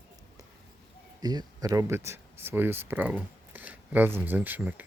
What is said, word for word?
і робить свою справу разом з іншими